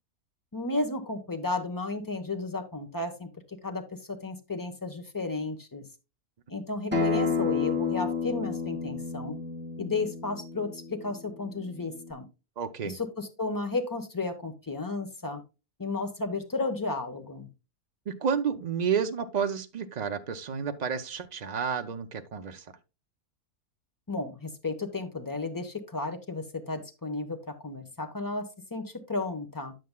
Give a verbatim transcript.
Mesmo com cuidado, mal-entendidos acontecem porque cada pessoa tem experiências diferentes. Então, reconheça o erro, reafirme a sua intenção e dê espaço para o outro explicar o seu ponto de vista. Ok. Isso costuma reconstruir a confiança e mostra abertura ao diálogo. E quando, mesmo após explicar, a pessoa ainda parece chateada ou não quer conversar? Bom, respeite o tempo dela e deixe claro que você está disponível para conversar quando ela se sentir pronta.